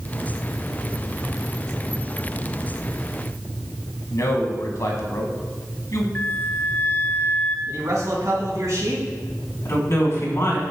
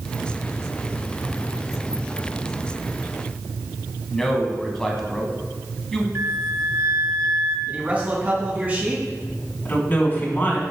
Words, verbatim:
No, replied Perrault. You... Did he rustle a couple of your sheep? I don't know if he might.